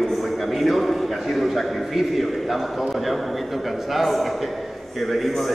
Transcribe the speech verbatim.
Un buen camino, que ha sido un sacrificio, que estamos todos ya un poquito cansados, que, que venimos de